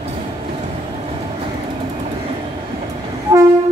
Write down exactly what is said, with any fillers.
(no speech)